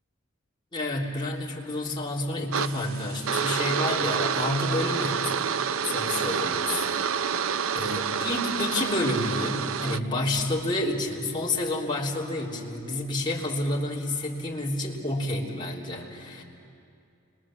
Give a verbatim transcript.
Evet, Brand'le çok uzun zaman sonra ilk defa karşılaştık. Şey var ya, altı bölüm yaptı son sezonumuz. Ee, ilk iki bölümü hani başladığı için, son sezon başladığı için bizi bir şeye hazırladığını hissettiğimiz için okeydi bence.